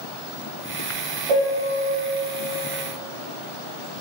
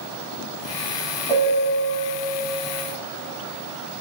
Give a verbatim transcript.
(no speech)